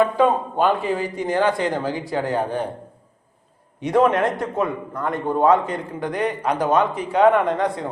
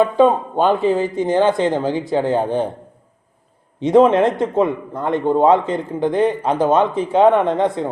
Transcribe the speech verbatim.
மட்டும் வாழ்க்கையை வைத்து நேராக செய்த மகிழ்ச்சி அடையாத, இதுவும் நினைத்துக்கொள், நாளைக்கு ஒரு வாழ்க்கை இருக்கின்றது, அந்த வாழ்க்கைக்காக நான் என்ன செய்யணும்,